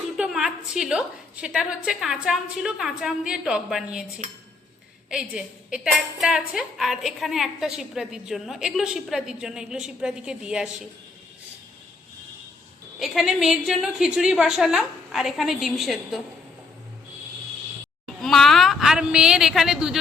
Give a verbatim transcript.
দুটো মাছ ছিল, সেটার হচ্ছে কাঁচা আম ছিল, কাঁচা আম দিয়ে টক বানিয়েছি। এই যে এটা একটা আছে, আর এখানে একটা শিপ্রাদির জন্য, এগুলো শিপ্রাদির জন্য, এগুলো শিপ্রাদিকে দিয়ে আসি। এখানে মেয়ের জন্য খিচুড়ি বসালাম, আর এখানে ডিম সেদ্ধ। মা আর মেয়ের এখানে দুজন